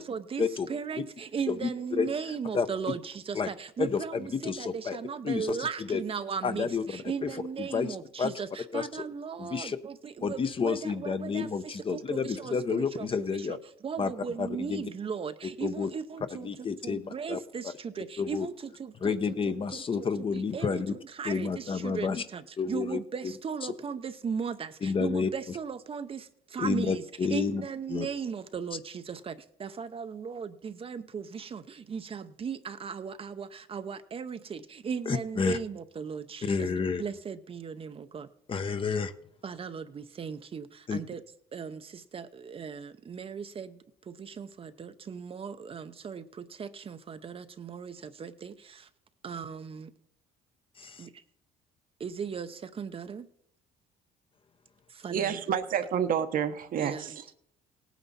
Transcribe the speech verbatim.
for these parents in the name of the Lord Jesus Christ. We pray that they shall not be lack in our midst in the name of Jesus. Father, Lord, for this was in the name of Jesus. Let them be what we will need, Lord, even, even to, to, to raise these children, even to, to, to, to, to, to, to be able to carry these children with them. You will bestow upon these mothers, you will bestow upon these families in the name of the Lord Jesus Christ. The Father, Lord, divine provision, it shall be our our our heritage in the name of the Lord Jesus. Blessed be your name, O God. Father, Lord, we thank you. And the, um, Sister uh, Mary said provision for her daughter tomorrow. Um, sorry, protection for her daughter. Tomorrow is her birthday. Um, is it your second daughter? Father, yes, my second daughter. Yes.